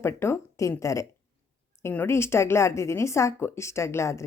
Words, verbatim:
ಪಟ್ಟು ತಿಂತಾರೆ. ಈಗ ನೋಡಿ ಇಷ್ಟಾಗಲೇ ಅರ್ದಿದ್ದೀನಿ, ಸಾಕು. ಇಷ್ಟಾಗಲೇ ಆದರೆ